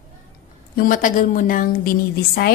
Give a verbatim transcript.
yung matagal mo nang dinidesire